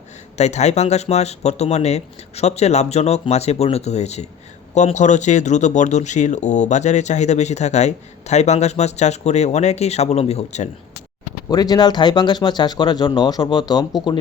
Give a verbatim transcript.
তাই থাই পাঙ্গাস মাছ বর্তমানে সবচেয়ে লাভজনক মাছে পরিণত হয়েছে। কম খরচে দ্রুত বর্ধনশীল ও বাজারে চাহিদা বেশি থাকায় থাই পাঙ্গাস মাছ চাষ করে অনেকেই স্বাবলম্বী হচ্ছেন। অরিজিনাল থাই পাঙ্গাস মাছ চাষ করার জন্য সর্বপ্রথম পুকুর